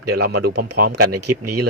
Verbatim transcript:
เดี๋ยวเรามาดูพร้อมๆกันในคลิปนี้เลย